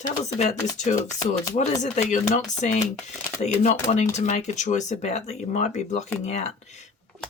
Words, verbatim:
Tell us about this Two of Swords. What is it that you're not seeing, that you're not wanting to make a choice about, that you might be blocking out?